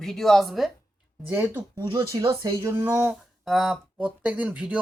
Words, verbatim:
Video আসবে। যেহেতু পুজো ছিল সেই জন্য প্রত্যেক দিন ভিডিও